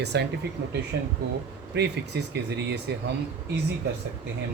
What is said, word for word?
Scientific notation को prefixes के ज़रिए से हम इजी कर सकते हैं।